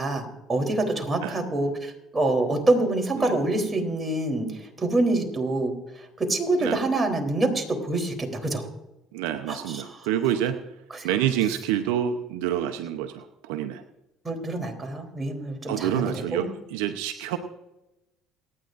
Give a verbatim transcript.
아 어디가 더 정확하고 어 어떤 부분이 성과를 네. 올릴 수 있는 부분인지도 그 친구들도 네. 하나하나 능력치도 보일 수 있겠다. 그죠? 네 맞습니다. 그리고 이제 그래요. 매니징 스킬도 늘어가시는 거죠 본인의. 물 늘어날까요? 위임을 좀 어 잘하게 늘어나죠. 여 되고? 이제 시켜